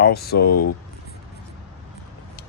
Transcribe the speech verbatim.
also